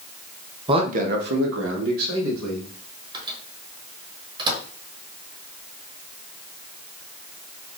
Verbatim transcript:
Bud got up from the ground excitedly.